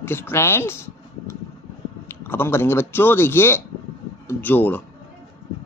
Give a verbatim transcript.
Students अब हम करेंगे बच्चों, देखिए जोड़।